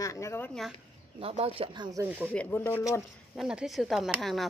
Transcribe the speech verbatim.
nha các bác nha. Nó bao trọn hàng rừng của huyện Buôn Đôn luôn. Rất là thích sưu tầm mặt hàng nào